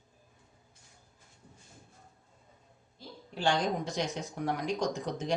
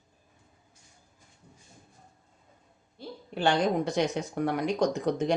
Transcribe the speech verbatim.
ఇలాగే ఉంట చేసేసుకుందామండి. కొద్ది కొద్దిగా